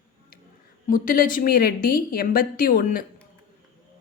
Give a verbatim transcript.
முத்துலட்சுமி ரெட்டி எண்பத்தி ஒன்று.